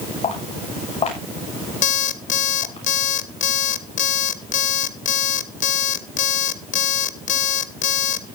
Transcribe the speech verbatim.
(no speech)